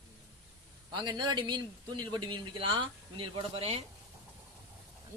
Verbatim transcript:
வாங்க இன்னொரு மீன் தூண்டில் போட்டு மீன் பிடிக்கலாம். தூண்டில் போட போறேன்.